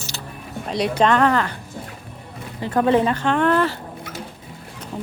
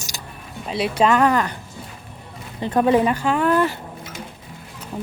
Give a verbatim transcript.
ไปเลยจ้าเดินเข้าไปเลยนะคะ